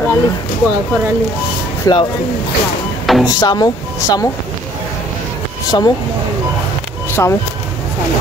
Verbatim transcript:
Coralie. Flower. Samo. Samo. Samo. Samo.